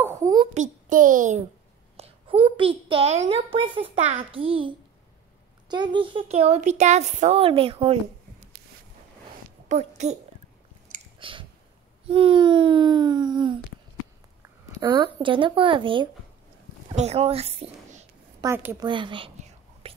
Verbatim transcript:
Júpiter. Júpiter, no puedes estar aquí. Yo dije que orbita al Sol mejor. Porque... Mm, ah, yo no puedo ver. Dejo así para que pueda ver.